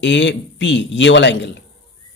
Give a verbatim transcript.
A P, ये वाला angle,